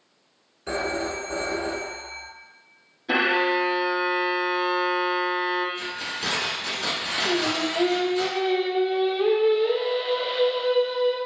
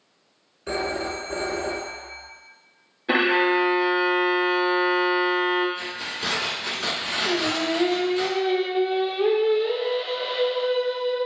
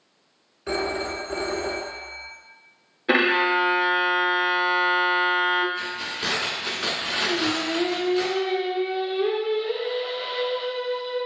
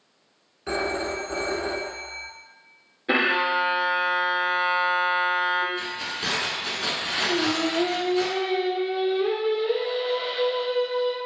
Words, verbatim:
(no speech)